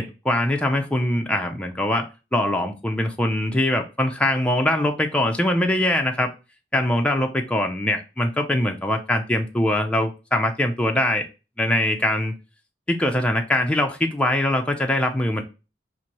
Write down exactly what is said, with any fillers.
กวานที่ทำให้คุณอ่าเหมือนกับว่าหล่อหลอมคุณเป็นคนที่แบบค่อนข้างมองด้านลบไปก่อนซึ่งมันไม่ได้แย่นะครับการมองด้านลบไปก่อนเนี่ยมันก็เป็นเหมือนกับว่าการเตรียมตัวเราสามารถเตรียมตัวได้ในในการที่เกิดสถานการณ์ที่เราคิดไว้แล้วเราก็จะได้รับมือมัน